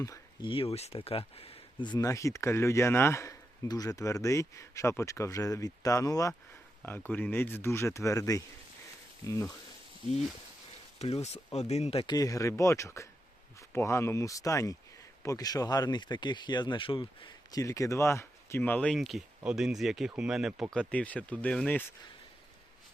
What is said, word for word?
І ось така знахідка льодяна, дуже твердий. Шапочка вже відтанула, а корінець дуже твердий. Ну, і плюс один такий грибочок в поганому стані. Поки що гарних таких я знайшов тільки два, ті маленькі, один з яких у мене покотився туди вниз.